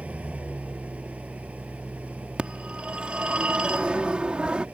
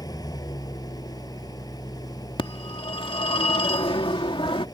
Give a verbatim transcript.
(no speech)